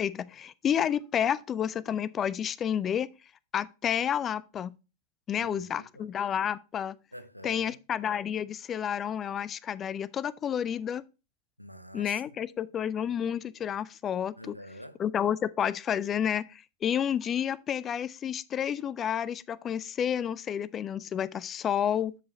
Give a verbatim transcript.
Eita. E ali perto você também pode estender até a Lapa, né, os arcos da Lapa, tem a Aham. escadaria de Selarón, é uma escadaria toda colorida, né, Massa. que as pessoas vão muito tirar foto. Aham. Então você pode fazer, né, em um dia pegar esses três lugares pra conhecer, não sei, dependendo se vai estar sol.